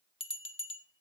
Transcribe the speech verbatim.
(no speech)